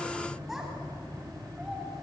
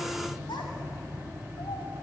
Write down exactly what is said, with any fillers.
(no speech)